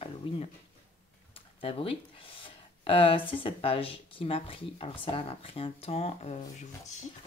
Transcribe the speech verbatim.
Halloween favori. Euh, c'est cette page qui m'a pris, alors celle-là m'a pris un temps, euh, je vous dis,